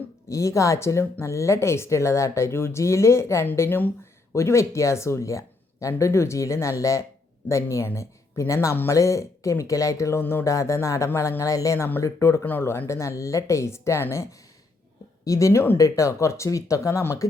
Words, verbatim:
ഈ കാച്ചിലും നല്ല ടേസ്റ്റ് ഉള്ളതാട്ടോ. രുചിയിൽ രണ്ടിനും ഒരു വ്യത്യാസവും ഇല്ല, രണ്ടും രുചിയിൽ നല്ല തന്നെയാണ്. പിന്നെ നമ്മൾ കെമിക്കലായിട്ടുള്ള ഒന്നും ഇടാതെ നാടൻ വളങ്ങളല്ലേ നമ്മൾ ഇട്ട് കൊടുക്കണുള്ളൂ, അതുകൊണ്ട് നല്ല ടേസ്റ്റാണ്. ഇതിനും ഉണ്ട് കേട്ടോ കുറച്ച് വിത്തൊക്കെ നമുക്ക്